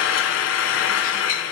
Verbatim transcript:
(no speech)